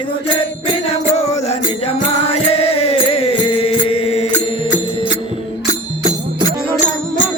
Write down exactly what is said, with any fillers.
చెప్పిన బోధ నిజమాయే